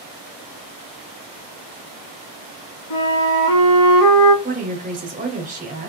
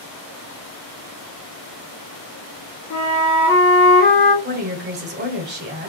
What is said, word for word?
"What are your Grace's orders?" she asked.